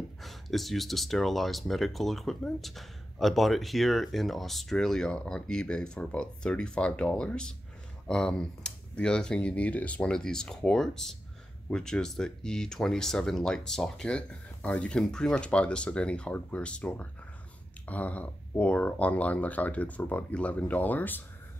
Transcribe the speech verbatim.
is used to sterilize medical equipment. I bought it here in Australia on eBay for about thirty-five dollars. Um, the other thing you need is one of these cords, which is the E twenty-seven light socket. Uh, you can pretty much buy this at any hardware store uh, or online like I did for about eleven dollars.